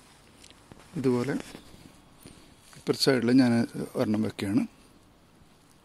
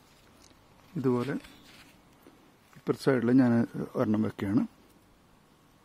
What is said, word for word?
ഇതുപോലെ ഇപ്പുറത്തെ സൈഡിൽ ഞാൻ ഒരെണ്ണം വെക്കുകയാണ്.